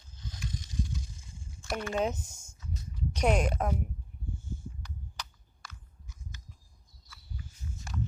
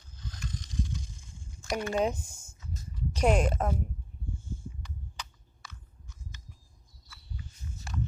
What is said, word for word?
And this. Okay, um...